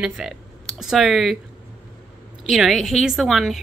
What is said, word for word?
benefit. So, you know, he's the one